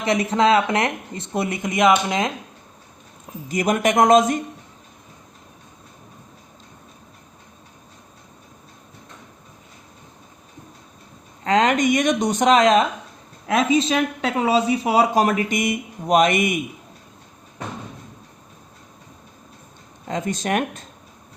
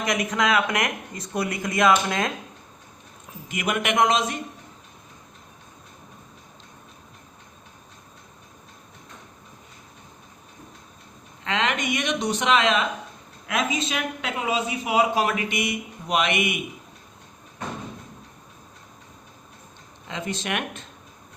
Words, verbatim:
क्या लिखना है आपने, इसको लिख लिया आपने गिवन टेक्नोलॉजी, एंड ये जो दूसरा आया efficient technology for commodity Y, efficient